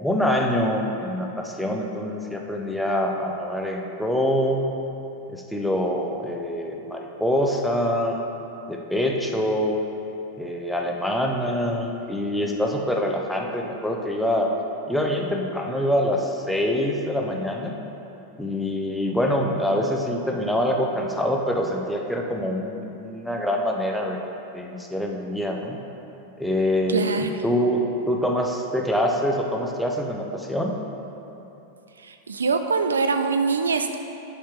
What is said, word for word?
un año en natación, entonces sí aprendía a nadar en crawl, estilo eh, mariposa, de pecho, eh, alemana, y está súper relajante. Me acuerdo que iba, iba bien temprano, iba a las seis de la mañana, y bueno, a veces sí terminaba algo cansado, pero sentía que era como un- una gran manera de, de iniciar el día, ¿no? Eh, Claro. ¿tú, tú tomas de clases o tomas clases de natación? Yo cuando era muy niña